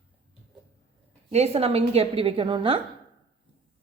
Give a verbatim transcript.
லேஸை நம்ம இங்கே எப்படி வைக்கணும்னா